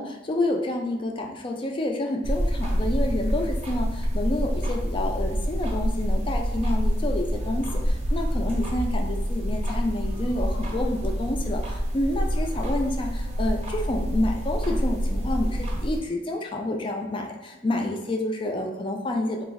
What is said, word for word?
就会有这样的一个感受。其实这也是很正常的，因为人都是希望能拥有一些比较呃新的东西，能代替那样的旧的一些东西。那可能你现在感觉自己面家里面已经有很多很多东西了，嗯，那其实想问一下，呃，这种买东西这种情况，你是一直经常会这样买买一些，就是呃可能换一些东